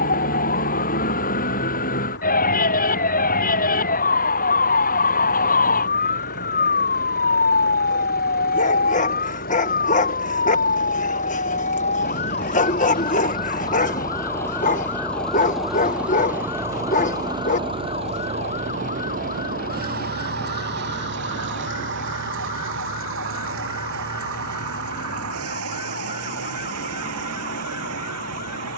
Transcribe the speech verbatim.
(no speech)